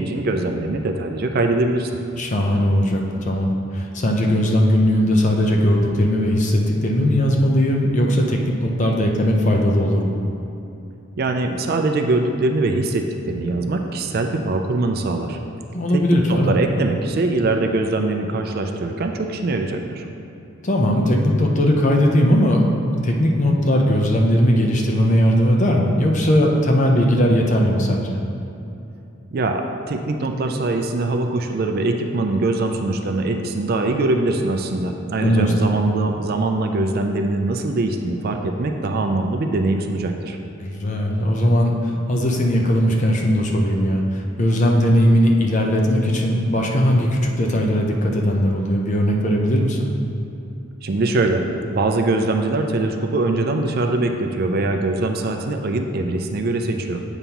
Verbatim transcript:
için gözlemlerini detaylıca kaydedebilirsin. Şahane olacak bu, tamam. Sence gözlem günlüğünde sadece gördüklerimi ve hissettiklerimi mi yazmalıyım yoksa teknik notlar da eklemek faydalı olur mu? Yani sadece gördüklerini ve hissettiklerini yazmak kişisel bir bağ kurmanı sağlar. Teknik Olabilir, notlara tamam. eklemek ise ileride gözlemlerini karşılaştırırken çok işine yarayacaktır. Tamam, teknik notları kaydedeyim ama teknik notlar gözlemlerimi geliştirmeme yardım eder mi? Yoksa temel bilgiler yeterli mi sence? Ya teknik notlar sayesinde hava koşulları ve ekipmanın gözlem sonuçlarına etkisini daha iyi görebilirsin aslında. Ayrıca Anlaştık. zamanla, zamanla gözlemlerinin nasıl değiştiğini fark etmek daha anlamlı bir deneyim sunacaktır. Güzel. O zaman hazır seni yakalamışken şunu da sorayım ya. Gözlem deneyimini ilerletmek için başka hangi küçük detaylara dikkat edenler oluyor? Bir örnek verebilir misin? Şimdi şöyle, bazı gözlemciler teleskopu önceden dışarıda bekletiyor veya gözlem saatini ayın evresine göre seçiyor.